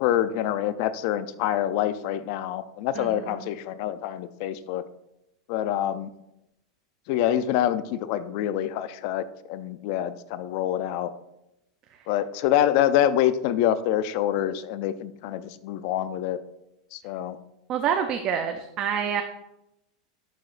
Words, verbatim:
per generate, that's their entire life right now. And that's another mm-hmm. conversation for another time with Facebook. But, um, so yeah, he's been having to keep it like really hush hush and yeah, it's kind of roll it out. But so that, that, that weight's going to be off their shoulders and they can kind of just move on with it. So. Well, that'll be good. I,